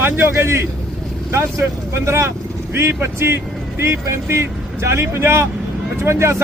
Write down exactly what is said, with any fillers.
ਪੰਜ ਹੋ ਗਏ ਜੀ। ਦਸ, ਪੰਦਰਾਂ, ਵੀਹ, ਪੱਚੀ, ਤੀਹ, ਪੈਂਤੀ, ਚਾਲੀ, ਪੰਜਾਹ, ਪਚਵੰਜਾ।